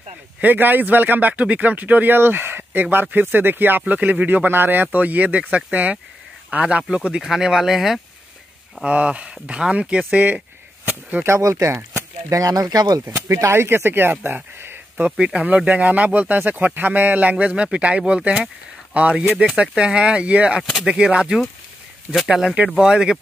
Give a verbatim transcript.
Hey guys, welcome back to Vikram tutorial. एक बार फिर से देखिए आप लोग के लिए वीडियो बना रहे हैं। तो ये देख सकते हैं, आज आप लोग को दिखाने वाले हैं आ, धान कैसे, तो क्या बोलते हैं, डेंगाना को क्या बोलते हैं, पिटाई कैसे क्या आता है। तो पिट हम लोग डेंगाना बोलते हैं, ऐसे खोट्ठा में लैंग्वेज में पिटाई बोलते हैं। और ये देख सकते हैं, ये देखिए राजू जो टैलेंटेड बॉय, देखिए